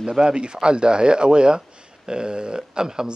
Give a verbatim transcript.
لباب إفعال داهية أويا أم همزة